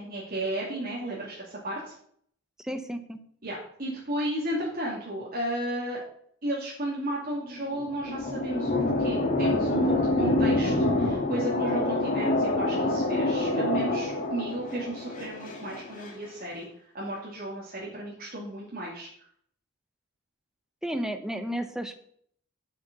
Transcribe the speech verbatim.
que é a Abby, né? Lembras dessa parte? Sim, sim, sim. Yeah. E depois, entretanto, uh, eles quando matam o Joel, nós já sabemos o porquê. Temos um pouco de contexto, coisa que nós não tivemos, e eu acho que isso fez, pelo menos comigo, fez-me sofrer muito mais quando eu vi a série. A morte do Joel na série, para mim, custou-me muito mais. Sim, nesse aspecto.